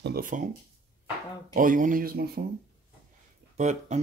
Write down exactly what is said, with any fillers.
On the phone? Okay. Oh, you want to use my phone? But I'm